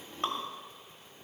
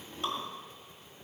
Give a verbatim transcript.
(no speech)